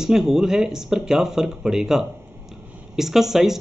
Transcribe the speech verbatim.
इसमें होल है, इस पर क्या फ़र्क पड़ेगा। इसका साइज़